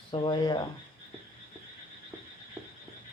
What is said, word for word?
So, ayan.